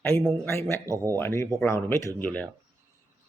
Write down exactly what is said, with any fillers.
ไอมง iMac โอ้โฮ อันนี้พวกเรานี่ไม่ถึงอยู่แล้ว